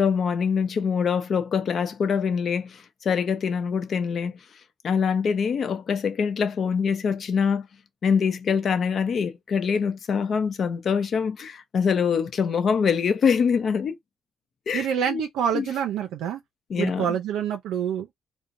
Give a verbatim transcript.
Morning నుంచి mood ఆఫ్‌లో ఒక్క క్లాస్ కూడా వినలే. సరిగ్గా తినను కూడా తినలే. అలాంటిది ఒక్క సెకండ్ ఇట్లా ఫోను చేసి వచ్చినా నేను తీసుకెళ్తా అనగానే ఎక్కడ లేని ఉత్సాహం, సంతోషం అసలు ఇట్లా మొహం వెలిగిపోయింది నాది. మీరు ఇలాంటి కాలేజీలో అంటున్నారు కదా! మీరు యాహ్! కాలేజీలో ఉన్నప్పుడు